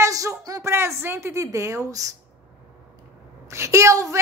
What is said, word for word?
vejo um presente de Deus. E eu vejo